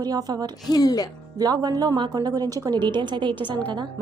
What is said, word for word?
Story of our hill blog one లో మా కొండ గురించి కొన్ని డీటెయిల్స్ అయితే ఇచ్చేసాను కదా.